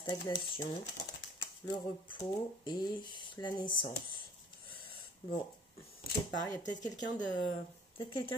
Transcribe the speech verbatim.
stagnation, le repos et la naissance. Bon, je sais pas, il y a peut-être quelqu'un de... Peut-être quelqu'un